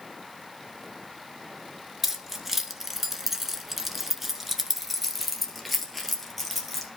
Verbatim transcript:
(no speech)